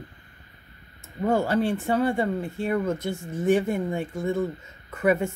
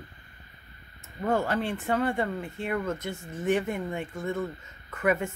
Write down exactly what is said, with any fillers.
Well, I mean, some of them here will just live in like little crevices